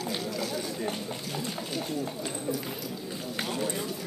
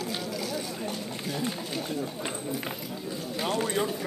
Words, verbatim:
Now you're